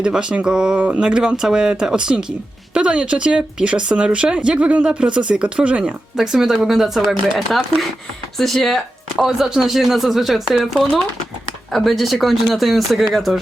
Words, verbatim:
kiedy właśnie go nagrywam całe te odcinki. Pytanie trzecie, piszę scenariusze. Jak wygląda proces jego tworzenia? Tak w sumie tak wygląda cały jakby etap. W sensie, o, zaczyna się na zazwyczaj od telefonu, a będzie się kończył na tym segregatorze.